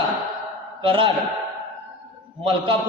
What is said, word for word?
Karad, Malkapur